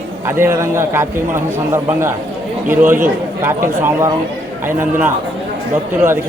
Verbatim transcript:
అదేవిధంగా కార్తీక మాసం సందర్భంగా ఈరోజు కార్తీక సోమవారం అయినందున భక్తులు అధిక